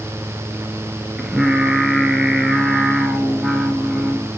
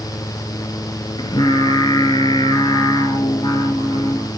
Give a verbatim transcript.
(no speech)